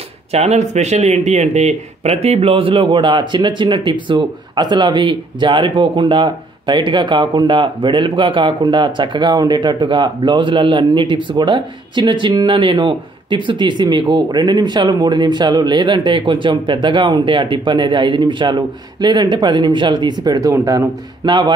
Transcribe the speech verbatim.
Channel special ఏంటి అంటే ప్రతి బ్లౌజ్లో కూడా చిన్న చిన్న టిప్స్, అసలు అవి జారిపోకుండా, టైట్గా కాకుండా, వెడల్పుగా కాకుండా చక్కగా ఉండేటట్టుగా బ్లౌజులలో అన్ని టిప్స్ కూడా చిన్న చిన్న నేను టిప్స్ తీసి మీకు రెండు నిమిషాలు మూడు నిమిషాలు లేదంటే కొంచెం పెద్దగా ఉంటే ఆ టిప్ అనేది ఐదు నిమిషాలు లేదంటే పది నిమిషాలు తీసి పెడుతూ ఉంటాను. నా